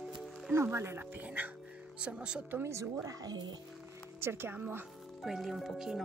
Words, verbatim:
non vale la pena, sono sotto misura e cerchiamo quelli un pochino